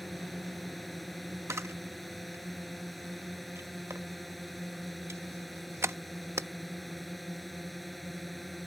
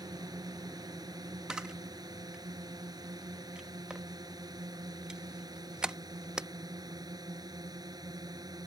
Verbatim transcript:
(no speech)